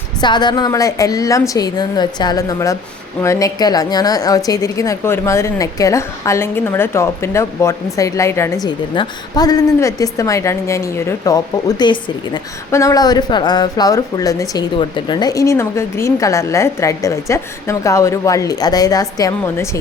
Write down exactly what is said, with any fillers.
സാധാരണ നമ്മൾ എല്ലാം ചെയ്യുന്നതെന്ന് വെച്ചാൽ നമ്മൾ നെക്കല ഞാൻ ചെയ്തിരിക്കുന്നതൊക്കെ ഒരുമാതിരി നെക്കല അല്ലെങ്കിൽ നമ്മുടെ ടോപ്പിൻ്റെ ബോട്ടം സൈഡിലായിട്ടാണ് ചെയ്തിരുന്നത്. അപ്പോൾ അതിൽ നിന്ന് വ്യത്യസ്തമായിട്ടാണ് ഞാൻ ഈ ഒരു ടോപ്പ് ഉദ്ദേശിച്ചിരിക്കുന്നത്. അപ്പോൾ നമ്മൾ ആ ഒരു ഫ്ലവർ ഫുള്ളൊന്ന് ചെയ്ത് കൊടുത്തിട്ടുണ്ട്. ഇനി നമുക്ക് ഗ്രീൻ കളറിലെ ത്രെഡ് വെച്ച് നമുക്ക് ആ ഒരു വള്ളി, അതായത് ആ സ്റ്റെം ഒന്ന്